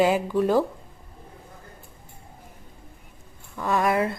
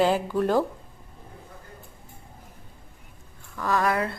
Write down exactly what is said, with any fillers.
ব্যাগগুলো। আর